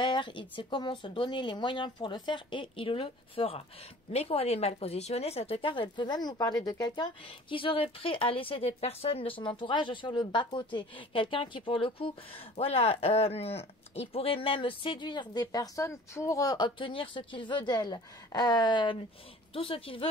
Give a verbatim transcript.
il sait comment se donner les moyens pour le faire et il le fera. Mais quand elle est mal positionnée, cette carte, elle peut même nous parler de quelqu'un qui serait prêt à laisser des personnes de son entourage sur le bas-côté. Quelqu'un qui, pour le coup, voilà, euh, il pourrait même séduire des personnes pour euh, obtenir ce qu'il veut d'elles. Euh, tout ce qu'il veut